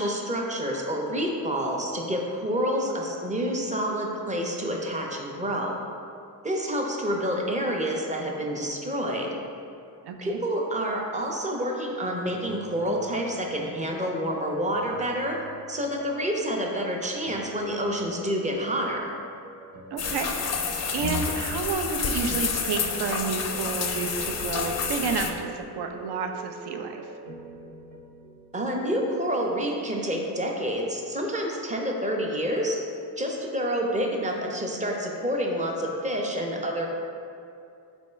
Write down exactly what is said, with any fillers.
structures or reef balls to give corals a s- new solid place to attach and grow. This helps to rebuild areas that have been destroyed. Okay. People are also working on making coral types that can handle warmer water better so that the reefs had a better chance when the oceans do get hotter. Okay. And how long does it usually take for a new coral reef to grow big enough to support lots of sea life? A new coral reef can take decades, sometimes ten to thirty years, just to grow big enough to start supporting lots of fish and other